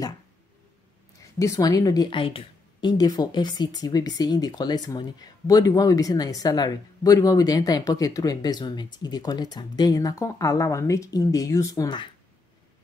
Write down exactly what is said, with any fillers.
This one, you know, they idle. In there for F C T, we be saying they collect money. But the one we be saying his salary, but the one with the enter in pocket through embezzlement, if they collect them, then you not come allow and make in the use owner.